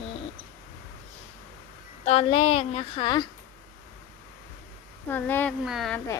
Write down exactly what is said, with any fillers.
ตอนแรกนะคะตอนแรกมาแบบ